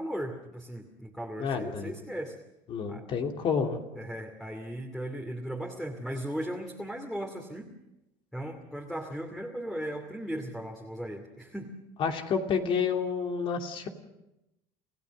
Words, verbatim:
calor. Tipo assim, no calor É, você, você daí esquece. não Ah, tem como. é, aí, então ele, ele dura bastante. Mas hoje é um dos que eu mais gosto, assim. Então, quando tá frio, a primeira coisa é, é o primeiro que você fala, nossa, eu vou usar ele. Acho que eu peguei um nacional.